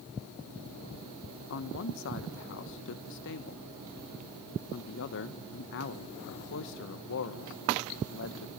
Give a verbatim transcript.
On one side of the house stood the stable. On the other, an alley or cloister of laurels led to the